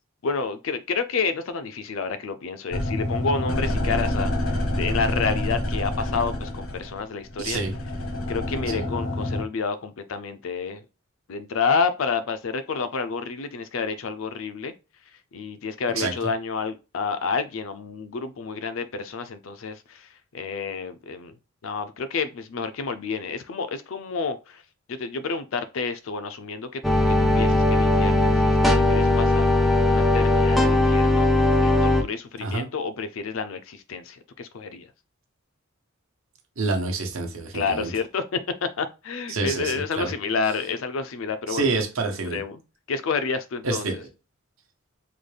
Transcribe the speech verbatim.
Bueno, cre creo que no está tan difícil ahora que lo pienso, eh, si le pongo nombres y caras a de la realidad que ha pasado, pues, con personas de la historia, Sí, creo que me iré sí. con con Ser olvidado completamente, eh. De entrada, para para ser recordado por algo horrible, tienes que haber hecho algo horrible, y tienes que haberle hecho Exacto. daño al a a alguien, a un grupo muy grande de personas. Entonces, eh, em, no, creo que es mejor que me olviden. Es como es como yo te yo preguntarte esto, bueno, asumiendo que tú que tú piensas que el infierno existe, ¿prefieres pasar una eternidad en el infierno en tortura y Ajá. sufrimiento, o prefieres la no existencia? ¿Tú qué escogerías? La no existencia, Claro, definitivamente. ¿cierto? Sí, Es sí, sí, es algo claro. similar, es algo similar, pero Sí, bueno, es parecido. extremo. ¿Qué escogerías tú Es entonces? cierto.